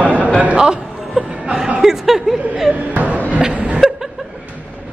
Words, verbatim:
아, 굉장히